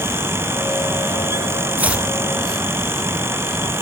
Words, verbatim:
(no speech)